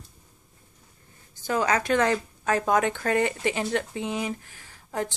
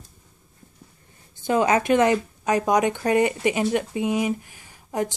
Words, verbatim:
So after that I, I bought a credit, they ended up being a